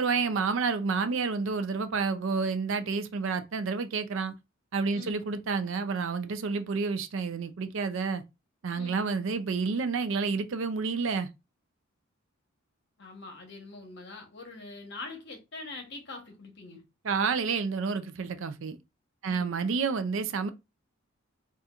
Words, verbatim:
எங்க மாமனார் மாமியார் வந்து ஒரு தடவ ப கோ இந்தா டேஸ்ட் பண்ணி பாரு. அத்தன தடவ கேட்குறான் அப்படின்னு ம். சொல்லி குடுத்தாங்க. அப்புறம் நான் அவன்கிட்ட சொல்லி புரிய வச்சுட்டேன். இத நீ குடிக்காத. ம். நாங்கலாம் வந்து இப்ப இல்லன்னா எங்களால இருக்கவே முடியல. ஆமா. அது என்னமோ உண்மதான். ஒரு நாளைக்கு எத்தன டீ, காஃபி குடிப்பீங்க? காலையில எழுந்தோன ஒரு ஃபில்டர் காஃபி. அ ம். மதியம் வந்து சம